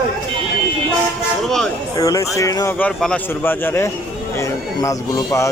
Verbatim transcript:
এগুলো শ্রীনগর বালাসুর বাজারে এই মাছগুলো পাওয়া